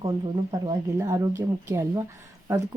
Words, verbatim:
ಕೊಂಡ್ರೂ ಪರವಾಗಿಲ್ಲ, ಆರೋಗ್ಯ ಮುಖ್ಯ ಅಲ್ವಾ. ಅದಕ್ಕೂ